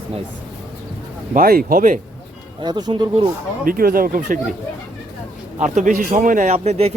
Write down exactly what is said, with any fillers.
Nice ভাই, হবে এত সুন্দর গরু বিক্রি হয়ে যাবে খুব শীঘ্রই। আর তো বেশি সময় নাই, আপনি দেখে